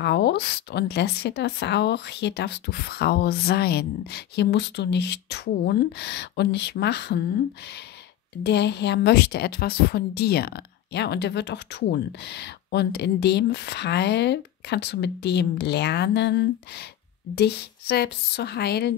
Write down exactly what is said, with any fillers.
brauchst und lässt dir das auch. Hier darfst du Frau sein. Hier musst du nicht tun und nicht machen. Der Herr möchte etwas von dir. Ja, und er wird auch tun. Und in dem Fall kannst du mit dem lernen, dich selbst zu heilen,